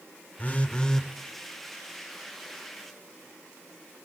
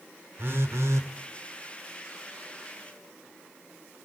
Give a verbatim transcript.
(no speech)